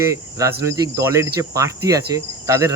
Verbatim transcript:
রাজনৈতিক দলের যে প্রার্থী আছে তাদের